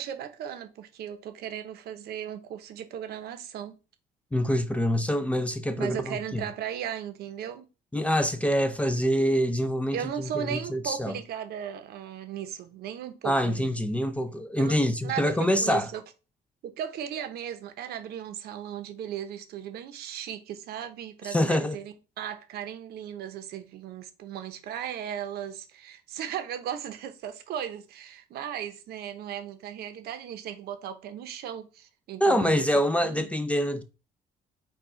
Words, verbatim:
achei bacana, porque eu tô querendo fazer um curso de programação, Um curso de programação, mas você quer mas eu programar o quero quê? entrar para I A, entendeu? Ah, você quer fazer Eu desenvolvimento de não sou nem inteligência um pouco artificial. ligada ah, nisso, nem um Ah, pouco. entendi, nem um pouco. Eu não Entendi, tenho tipo, você nada vai a ver com isso. começar. Eu- o que eu queria mesmo era abrir um salão de beleza, um estúdio bem chique, sabe? Para as mulheres irem lá, ficarem lindas, eu servir um espumante para elas, sabe? Eu gosto dessas coisas. Mas, né, não é muita realidade, a gente tem que botar o pé no chão. Não, Então, mas é assim, uma, dependendo.